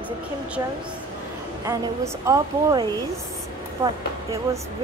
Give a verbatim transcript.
The Kim Jo's, and it was all boys, but it was